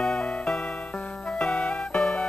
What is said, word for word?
(no speech)